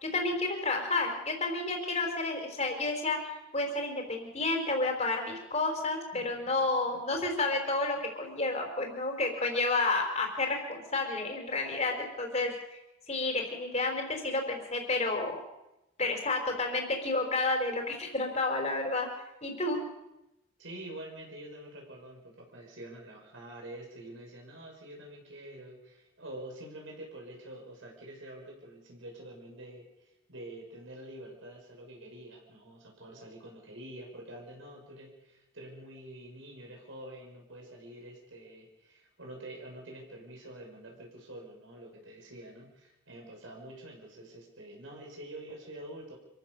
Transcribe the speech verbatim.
yo también quiero trabajar, yo también ya quiero hacer, o sea, yo decía, voy a ser independiente, voy a pagar mis cosas, pero no, no se sabe todo lo que conlleva, pues, ¿no? Que conlleva a, a ser responsable en realidad. Entonces, sí, definitivamente sí lo pensé, pero, pero estaba totalmente equivocada de lo que se trataba, la verdad. ¿Y tú? Sí, igualmente yo también recuerdo a mi papá cuando decían a trabajar esto y uno decía, no, sí, yo también quiero. O simplemente por el hecho, o sea, quiere ser adulto por el simple hecho también de, de tener la libertad de hacer lo que querías, ¿no? O sea, poder salir cuando querías, porque antes no, tú eres, tú eres muy niño, eres joven, no puedes salir, este, o no te, o no tienes permiso de mandarte tú solo, ¿no? Lo que te decía, ¿no? A mí me pasaba mucho, entonces, este, no, dice yo, yo soy adulto.